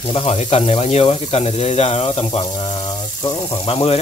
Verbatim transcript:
Người ta hỏi cái cần này bao nhiêu ấy, cái cần này từ đây ra nó tầm khoảng cỡ khoảng ba mươi đấy.